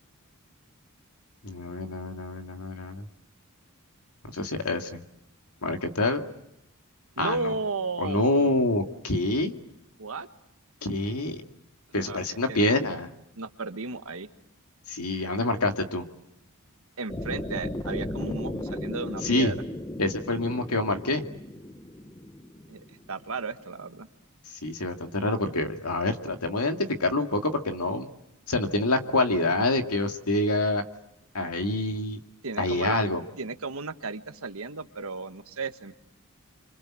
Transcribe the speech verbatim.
A ver, a ver, a ver, a ver, a ver. No sé si es ese. A ver qué tal. Ah, no. Oh, No. no. ¿Qué? ¿What? ¿Qué? Eso Entonces, parece una sí, piedra. nos perdimos ahí. Sí, ¿a dónde marcaste tú? Enfrente había como un ojo saliendo de una piedra. Sí, ese fue el mismo que yo marqué. Está raro esto, la verdad. Sí, sí, bastante raro porque, a ver, tratemos de identificarlo un poco porque no, o sea, no tiene la cualidad de que yo diga ahí, Tiene ahí como, algo. tiene como una carita saliendo, pero no sé, se,